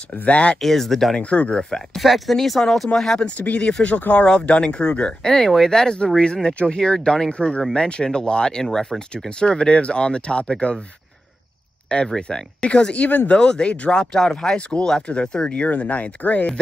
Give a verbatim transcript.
That is the Dunning-Kruger effect. In fact, the Nissan Altima happens to be the official car of Dunning-Kruger. And anyway, that is the reason that you'll hear Dunning-Kruger mentioned a lot in reference to conservatives on the topic of everything. Because even though they dropped out of high school after their third year in the ninth grade,